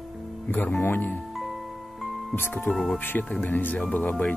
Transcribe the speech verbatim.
гармония, без которого вообще тогда нельзя было обойтись.